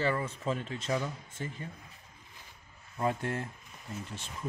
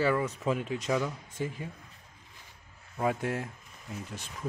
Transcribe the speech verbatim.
Arrows pointed to each other, see here? Right there, and you just push.